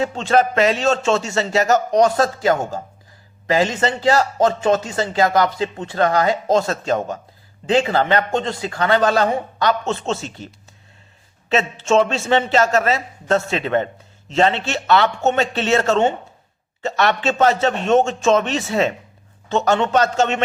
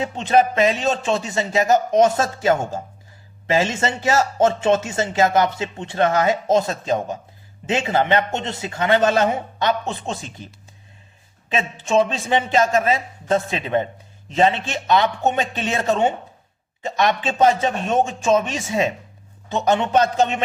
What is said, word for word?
पूछ रहा है पहली और चौथी संख्या का औसत क्या होगा। पहली संख्या और चौथी संख्या का आपसे पूछ रहा है औसत क्या होगा। देखना, मैं आपको जो सिखाने वाला हूं आप उसको सीखिए। क्या चौबीस में हम क्या कर रहे हैं, दस से डिवाइड, यानी कि आपको मैं क्लियर करूं कि आपके पास जब योग चौबीस है तो अनुपात का भी मैं